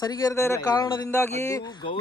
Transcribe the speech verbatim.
ತರಿಗೇರಿದ ಕಾರಣದಿಂದಾಗಿ